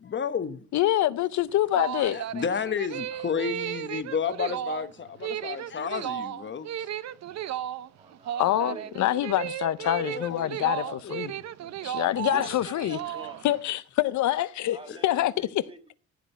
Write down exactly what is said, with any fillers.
Bro. Yeah, bitches do buy dick. That is crazy, bro. I'm about to start, I'm about to start charging you, bro. Oh, now he about to start charging who already got it for free. She already got it for free. What? She already...